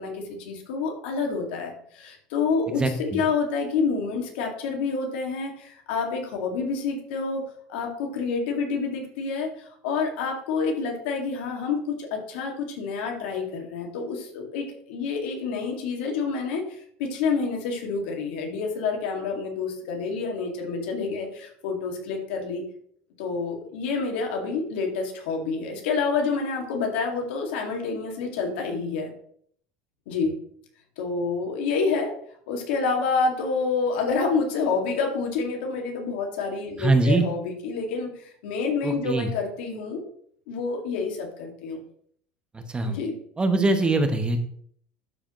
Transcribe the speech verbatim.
ना किसी चीज़ को, वो अलग होता है। तो उससे क्या एग्ज़ैक्टली। होता है कि मोमेंट्स कैप्चर भी होते हैं, आप एक हॉबी भी सीखते हो, आपको क्रिएटिविटी भी दिखती है और आपको एक लगता है कि हाँ, हम कुछ अच्छा, कुछ नया ट्राई कर रहे हैं। तो उस एक ये एक नई चीज़ है जो मैंने पिछले महीने से शुरू करी है। D S L R camera अपने दोस्त का ले लिया, नेचर में चले गए, फ़ोटोज़ क्लिक कर ली। तो ये मेरा अभी लेटेस्ट हॉबी है। इसके अलावा जो मैंने आपको बताया वो तो साइमल्टेनियसली चलता ही है। जी, तो यही है। उसके अलावा तो अगर आप मुझसे हॉबी का पूछेंगे तो मेरी तो बहुत सारी हाँ लिस्ट है जी, हॉबी की, लेकिन मेन-मेन जो ओके। मैं करती हूँ, वो यही सब करती हूँ। अच्छा, जी। और मुझे ऐसे ये बताइए